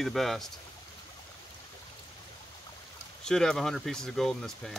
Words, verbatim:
the best. Should have one hundred pieces of gold in this pan.